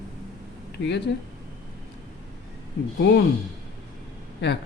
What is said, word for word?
ঠিক আছে, গুণ এক